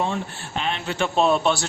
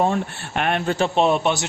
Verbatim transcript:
and with a po positive